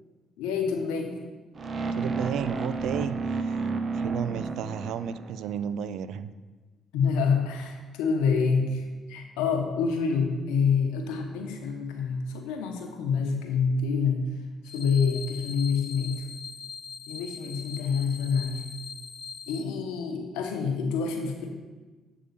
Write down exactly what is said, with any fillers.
E aí, tudo bem? Tudo bem, voltei. Finalmente tava realmente precisando ir no banheiro. Tudo bem. Ó, o Júlio, é, eu tava pensando, cara, sobre a nossa conversa que a gente teve, né? Sobre a questão de investimento, de investimentos internacionais. E, assim, eu tô achando super.